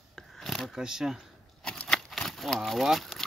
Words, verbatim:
Bak aşağı. Vah vah.